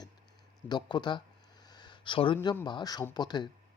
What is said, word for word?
দক্ষতা, সরঞ্জাম বা সম্পদের